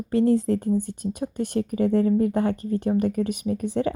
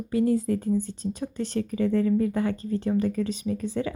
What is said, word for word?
Beni izlediğiniz için çok teşekkür ederim. Bir dahaki videomda görüşmek üzere.